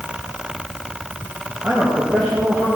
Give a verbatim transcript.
I'm a professional